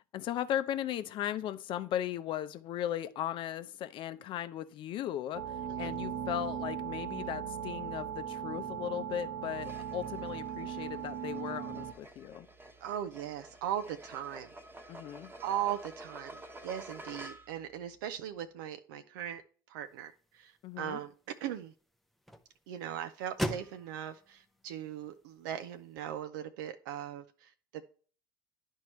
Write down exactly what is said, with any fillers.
And so, have there been any times when somebody was really honest and kind with you, and you felt like maybe that sting of the truth a little bit, but ultimately appreciated that they were honest with you? Oh, yes, all the time. Mhm. All the time. Yes, indeed. And and especially with my my current partner. Mhm. Um, you know, I felt safe enough to let him know a little bit of the